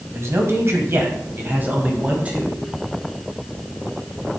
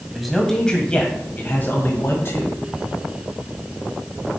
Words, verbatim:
There's no danger yet. It has only one tube.